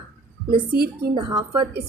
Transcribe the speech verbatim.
नसीर की नहाफत इस